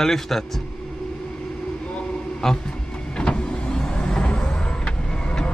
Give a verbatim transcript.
Lyftet. Ja.